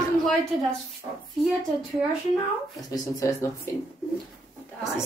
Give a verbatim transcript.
Wir machen heute das vierte Türchen auf. Das müssen wir zuerst noch finden. Da